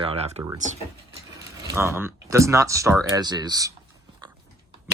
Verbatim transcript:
out afterwards. Um, does not start as is.